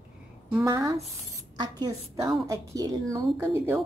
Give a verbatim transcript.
Mas a questão é que ele nunca me deu